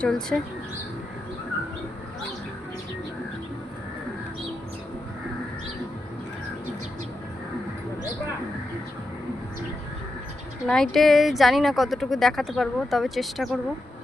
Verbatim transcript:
চলছে। নাইটে জানি না কতটুকু দেখাতে পারবো, তবে চেষ্টা করব।